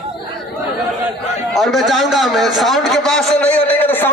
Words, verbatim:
और मैं चाहूंगा मैं साउंड के पास से नहीं हटेगा तो